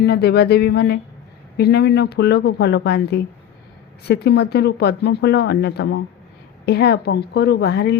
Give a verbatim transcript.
ଭିନ୍ନ ଦେବାଦେବୀମାନେ ଭିନ୍ନ ଭିନ୍ନ ଫୁଲକୁ ଭଲ ପାଆନ୍ତି। ସେଥିମଧ୍ୟରୁ ପଦ୍ମ ଫୁଲ ଅନ୍ୟତମ। ଏହା ପଙ୍କରୁ ବାହାରିଲେ